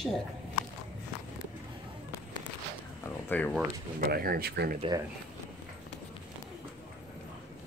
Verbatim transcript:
Shit. I don't think it works, but I hear him scream at Dad.